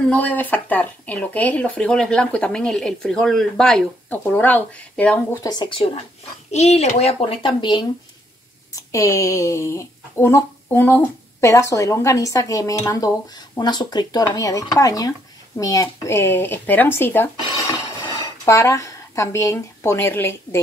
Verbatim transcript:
no debe faltar en lo que es los frijoles blancos y también el, el frijol bayo o colorado, le da un gusto excepcional. Y le voy a poner también eh, unos, unos pedazos de longaniza que me mandó una suscriptora mía de España, mi eh, Esperancita, para también ponerle de